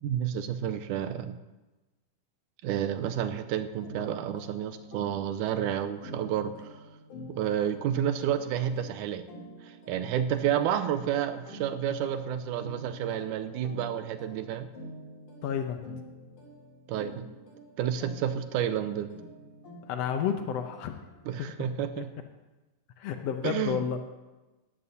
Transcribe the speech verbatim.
نفسي أسافر آه، آه، مثلا حتة يكون فيها بقى مثلا يا اسطى زرع وشجر، ويكون في نفس الوقت فيها حتة ساحلية. يعني حتة فيها بحر وفيها فيها شجر في نفس الوقت، مثلا شبه المالديف بقى والحتت دي، فاهم؟ تايلاند. تايلاند. انت نفسك تسافر تايلاند انت؟ انا هموت واروح. ده بجد والله.